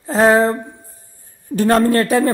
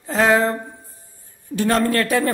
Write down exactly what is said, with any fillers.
denominator में